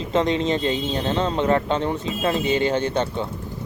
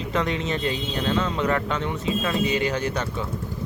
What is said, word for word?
ਸੀਟਾਂ ਦੇਣੀਆਂ ਚਾਹੀਦੀਆਂ ਨੇ ਨਾ, ਮਗਰਾਟਾਂ ਦੇ ਹੁਣ ਸੀਟਾਂ ਨਹੀਂ ਦੇ ਰਹੇ ਹਜੇ ਤੱਕ।